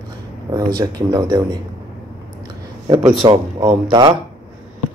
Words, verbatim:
Jakim lau deu ni Apple som om ta